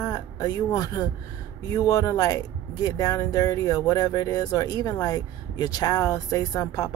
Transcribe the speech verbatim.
or you wanna you wanna like get down and dirty or whatever it is, or even like your child say something pop